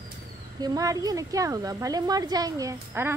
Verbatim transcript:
ये मारिए ना, क्या होगा, भले मर जाएंगे आराम